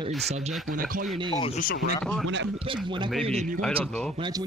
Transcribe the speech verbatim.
subject. When I call your name. Oh, is this a rapper? When I, when I, when I call your name, you go I don't to, know. When I, when